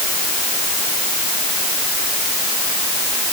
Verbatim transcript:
(no speech)